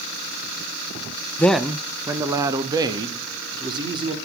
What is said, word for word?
Then, when the lad obeyed, it was easy and